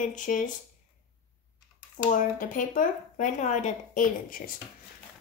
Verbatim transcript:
inches for the paper. Right now I did eight inches.